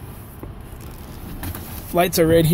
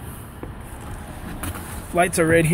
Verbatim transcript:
Lights are red here.